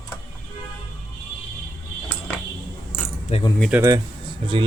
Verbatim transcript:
দেখুন মিটারে রিল